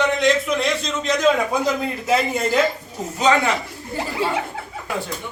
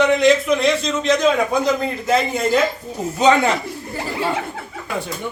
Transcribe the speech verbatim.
એટલે એકસો ને એસી રૂપિયા દેવાના પંદર મિનિટ ગાય ની આઈ રે ઉભવાના